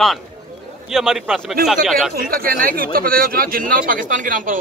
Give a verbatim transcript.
ये हमारी प्राथमिकता की आधार। उनका कहना है कि उत्तर प्रदेश का चुनाव जिन्ना और पाकिस्तान के नाम पर